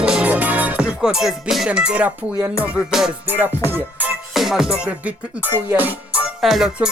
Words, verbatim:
Przychodzę z bitem, derapuję nowy wers, derapuję. Siema dobre bity i tu jest Elo.